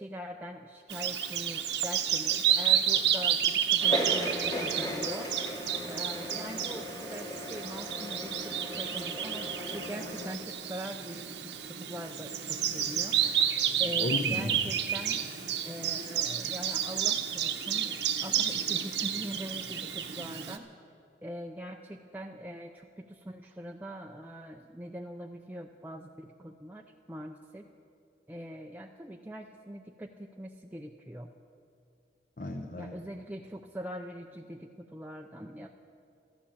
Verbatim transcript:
Şeylerden şikayetçiniz, derseniz, eğer bu da bir sıkıntı ediyor, yani bu özellikle masumlu bir sıkıntı ama bu gerçekten çok zarar verici sıkıntılar da gösteriyor. Ee, gerçekten e, yani Allah korusun, Allah istediğini vermediği sıkıntılardan e, gerçekten e, çok kötü sonuçlara da e, neden olabiliyor bazı dedikodular maalesef. Ee, yani tabii ki herkesin de dikkat etmesi gerekiyor. Aynen. Yani özellikle çok zarar verici dedikodulardan ya